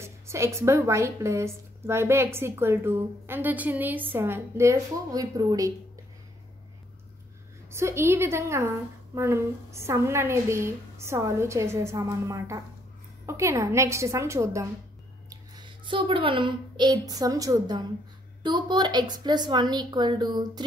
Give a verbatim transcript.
So x by y plus y by x equal to ఎంత వచ్చింది seven. Therefore we proved it. So ఈ విధంగా మనం some అనేది సాల్వ్ చేసేసామన్నమాట. ఓకేనా, నెక్స్ట్ సమ్ చూద్దాం. సో ఇప్పుడు మనం ఎయిత్ సమ్ చూద్దాం. two power x plus one equal to three